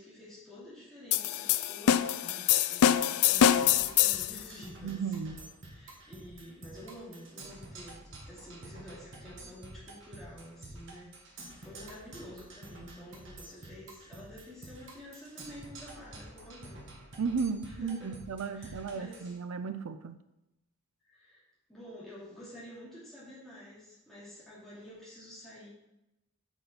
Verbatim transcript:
que fez toda a diferença. Uhum. E, mas eu amo, eu amo ter assim, essa criação multicultural, assim, né? Foi maravilhoso pra mim. Então, o que você fez, ela deve ser uma criança também muito amada, com uhum. ela, ela é assim, ela é muito fofa. Bom, eu gostaria muito de saber mais, mas agora eu preciso sair.